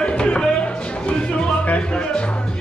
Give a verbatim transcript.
Okay.